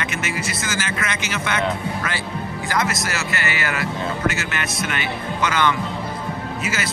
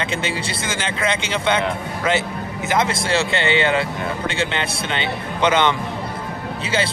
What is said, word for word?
And did you see the net cracking effect? Yeah. Right? He's obviously okay. He had a, yeah. a pretty good match tonight. But um, you guys